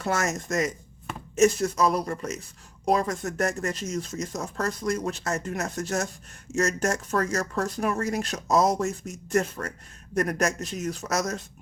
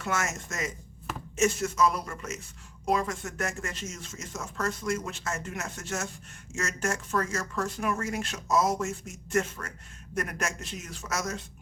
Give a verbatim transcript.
clients that it's just all over the place. Or if it's a deck that you use for yourself personally, which I do not suggest, your deck for your personal reading should always be different than a deck that you use for others.